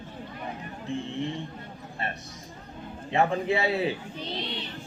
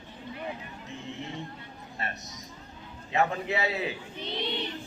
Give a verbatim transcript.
D S क्या बन गया ये?